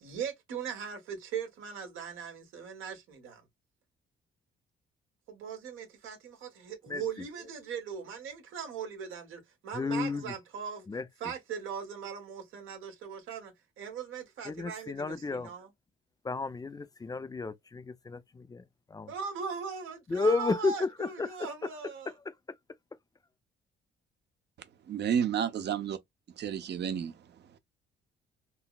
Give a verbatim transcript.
یک دونه حرف چرت من از دهن امین سمن نشنیدم. خب بازی مهدی فتحی میخواد هولی بده جلو، من نمیتونم هولی بدم جلو. من مغزم تا فکت لازم برای محسن نداشته باشم. امروز مهدی فتحی رای سینا رو بیا بهامی، یه دونه سینا رو بیا. چی میگه سینا؟ چی میگه بهامی؟ ببین مغزم دو لیتره که بنی